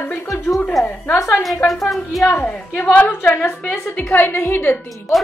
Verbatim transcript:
बिल्कुल झूठ है। नासा ने कंफर्म किया है कि वॉल्व चाइना स्पेस से दिखाई नहीं देती और